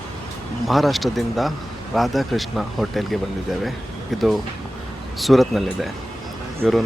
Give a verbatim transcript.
ಮಹಾರಾಷ್ಟ್ರದಿಂದ ರಾಧಾಕೃಷ್ಣ ಹೋಟೆಲ್ಗೆ ಬಂದಿದ್ದೇವೆ. ಇದು ಸೂರತ್ನಲ್ಲಿದೆ. ಇವರು